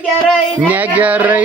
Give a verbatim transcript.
Gerai, negerai.